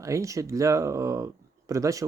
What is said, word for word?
а інші для передачі